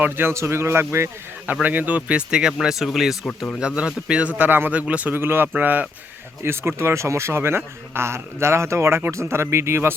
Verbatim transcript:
Original ছবিগুলো লাগবে আপনারা কিন্তু পেজ থেকে আপনারা ছবিগুলো ইউজ করতে পারবেন। যাদের হয়তো পেজ আছে তারা আমাদেরগুলো ছবিগুলো আপনারা ইউজ করতে পারেন, সমস্যা হবে না। আর যারা হয়তো অর্ডার করছেন তারা ভিডিও বা